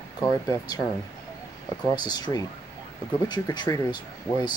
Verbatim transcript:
car at Beth turned. Across the street, a group of trick-or-treaters was